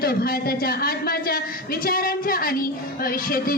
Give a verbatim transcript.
भारताच्या आत्माच्या विचारांच्या आणि भविष्यातील